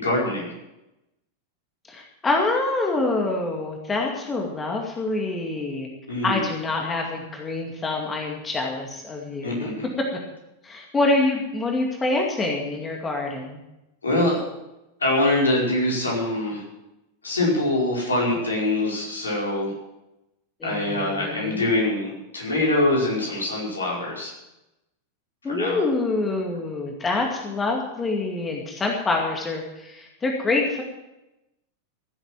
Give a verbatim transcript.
Gardening. Oh, that's lovely. I Mhm. do not have a green thumb, I am jealous of you. Mhm. What are you what are you planting in your garden? Well, I wanted to do some simple, fun things, so I uh, am Mhm. doing tomatoes and some sunflowers for now. Ooh, that's lovely, and sunflowers are they're great for